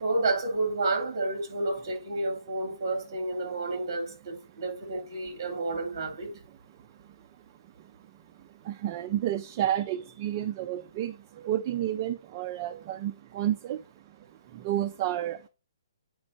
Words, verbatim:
Oh, that's a good one. The ritual of checking your phone first thing in the morning, that's def- definitely a modern habit. And the shared experience of a big sporting event or a con- concert, those are